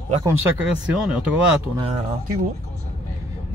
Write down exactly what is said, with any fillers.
la consacrazione, ho trovato una tivù